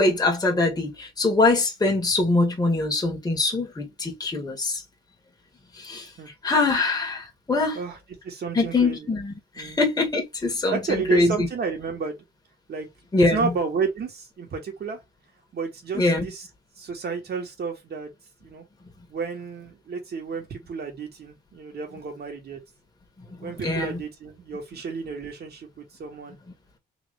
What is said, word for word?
it after that day. So why spend so much money on something so ridiculous? Well, Ah, this is I something think crazy. Mm. it is something Actually, there's crazy. something I remembered. Like, it's Yeah, not about weddings in particular, but it's just yeah, this societal stuff that, you know, when, let's say, when people are dating, you know, they haven't got married yet. When people are yeah, dating, you're officially in a relationship with someone.